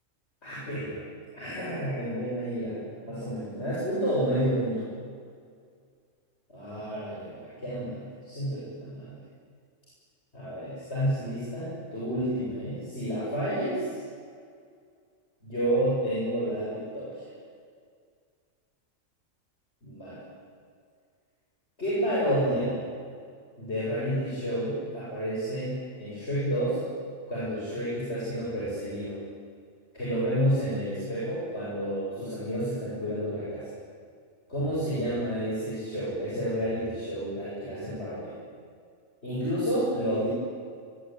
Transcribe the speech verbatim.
Ay, ven ahí ya. Más o menos. ¿Me das punto o medio punto? Órale, va. ¿Qué onda? Tú siempre con la madre. A ver, ¿estás lista? Tu última, ¿eh? Si la fallas, yo tengo la victoria. Va. ¿Qué parodia de reality show aparece en Shrek dos cuando Shrek está siendo perseguido? Que lo vemos en el espejo cuando sus amigos están cuidando la casa. ¿Cómo se llama ese show, ese reality show al que le hacen parodia? Incluso lo